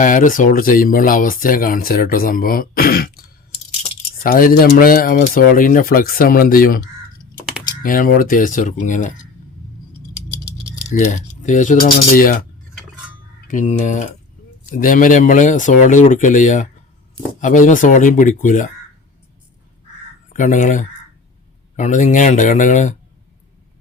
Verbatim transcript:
Wire solder ചെയ്യുമ്പോഴുള്ള അവസ്ഥ കാണിച്ചു തരാം കേട്ടോ. സംഭവം സാധാരണ നമ്മൾ സോൾഡറിൻ്റെ ഫ്ലക്സ് നമ്മൾ എന്ത് ചെയ്യും, ഇങ്ങനെ നമ്മളിവിടെ തേച്ച് ചേർക്കും. ഇങ്ങനെ ഇല്ലേ, തേച്ച് നമ്മൾ എന്ത് ചെയ്യുക, പിന്നെ ഇതേമാതിരി നമ്മൾ സോൾഡർ കൊടുക്കുകയല്ല ചെയ്യുക. അപ്പോൾ ഇതിന് സോൾഡറിങ് പിടിക്കൂല. കണ്ടങ്ങൾ കണ്ടത് ഇങ്ങനെ ഉണ്ട്, കണ്ടങ്ങൾ